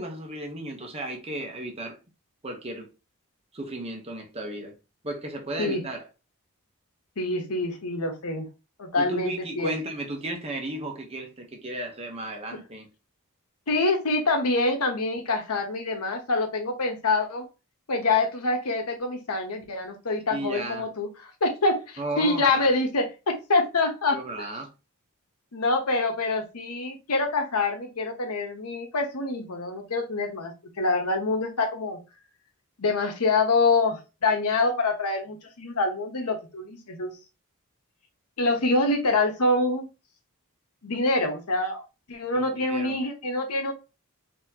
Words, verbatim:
vas a sufrir el niño, entonces hay que evitar cualquier sufrimiento en esta vida, porque se puede sí. evitar. Sí, sí, sí, lo sé. Totalmente. Y tú, Vicky, cuéntame, ¿tú quieres tener hijos? ¿Qué quieres, qué quieres hacer más adelante? Sí, sí, también, también, y casarme y demás, o sea, lo tengo pensado, pues ya tú sabes que ya tengo mis años, que ya no estoy tan sí, joven ya. como tú. Oh. Sí, ya me dice. No, pero, pero sí quiero casarme, quiero tener mi, pues un hijo, ¿no? No quiero tener más, porque la verdad el mundo está como demasiado dañado para traer muchos hijos al mundo, y lo que tú dices, los, los hijos literal son dinero, o sea, si uno no tiene un hijo, si uno tiene